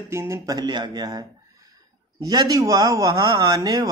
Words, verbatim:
तीन दिन पहले आ गया है। यदि वह वहां आने